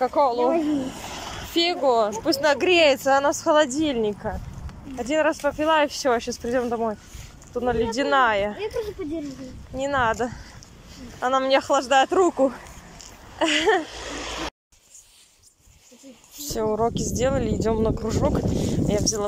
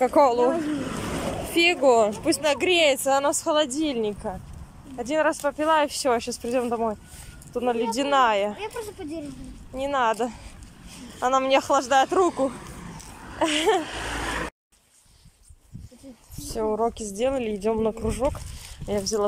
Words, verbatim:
Кока-колу. Фигу. Пусть нагреется, она с холодильника. Один раз попила и все, сейчас придем домой. Тут она ледяная. Я просто подержу. Не надо. Она мне охлаждает руку. Все, уроки сделали, идем на кружок. Я взяла